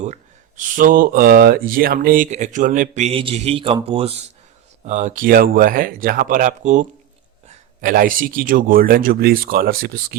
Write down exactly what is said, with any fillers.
सो so, uh, ये हमने एक एक्चुअल में पेज ही कंपोज uh, किया हुआ है जहां पर आपको एल आई सी की जो गोल्डन जुबली स्कॉलरशिप स्कीम